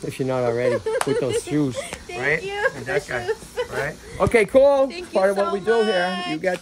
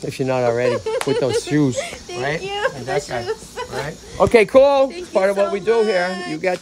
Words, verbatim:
If you're not already, with those shoes, right? You. And that guy, right? Okay, cool. Thank Part of what we much. do here. You got